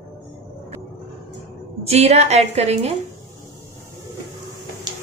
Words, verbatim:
जीरा ऐड करेंगे।